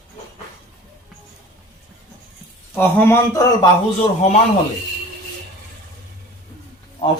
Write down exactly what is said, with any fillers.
অসমান্তৰাল বাহুযোৰ সমান হ'লে